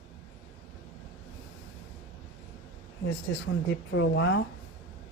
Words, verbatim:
Use this one dip for a while.